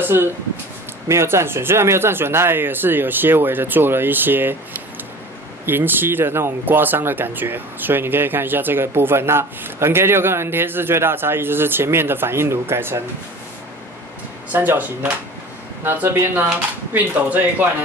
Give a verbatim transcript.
是没有战损，虽然没有战损，它也是有些微的做了一些银漆的那种刮伤的感觉，所以你可以看一下这个部分。那 N K 六 跟 N K 四最大的差异就是前面的反应炉改成三角形的，那这边呢，熨斗这一块呢。